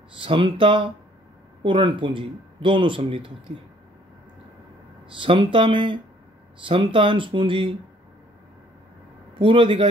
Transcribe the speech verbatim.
समता और ऋण पूंजी दोनों सम्मिलित होती है। समता में समता अंश पूंजी पूर्वाधिकारी